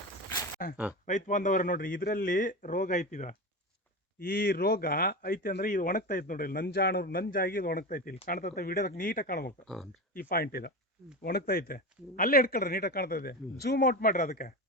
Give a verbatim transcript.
ರೈತ ಬಾಂಧವರ ನೋಡ್ರಿ, ಇದರಲ್ಲಿ ರೋಗ ಐತಿದ. ಈ ರೋಗ ಐತಿ ಅಂದ್ರೆ ಇದು ಒಣಗ್ತಾ ಐತಿ ನೋಡ್ರಿ, ನಂಜಾಣ ನಂಜಾಗಿ ಇದು ಒಣಗ್ತಾ ಐತಿ. ಇಲ್ಲಿ ಕಾಣ್ತೈತೆ ವಿಡಿಯೋದಾಗ ನೀಟಾಗಿ ಕಾಣ್ಬೇಕು. ಈ ಪಾಯಿಂಟ್ ಇದು ಒಣಗ್ತಾ ಐತೆ, ಅಲ್ಲೇ ಹಿಡ್ಕೊಳ್ರಿ, ನೀಟಾಗಿ ಕಾಣ್ತಾ ಇದೆ. ಜೂಮ್ ಔಟ್ ಮಾಡ್ರಿ ಅದಕ್ಕೆ.